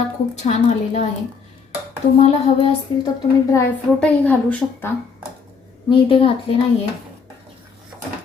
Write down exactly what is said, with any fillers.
खूप छान आलेला आहे. तुम्हाला हवे असतील तर तुम्ही ड्रायफ्रूटही घालू शकता. मी इथे घातले नाहीये.